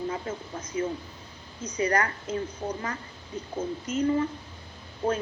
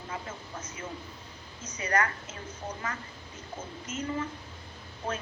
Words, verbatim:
una preocupación y se da en forma discontinua o en